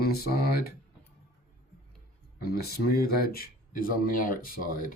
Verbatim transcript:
inside and the smooth edge is on the outside.